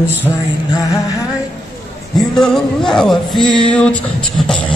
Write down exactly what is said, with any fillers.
Flying high, you know how I feel.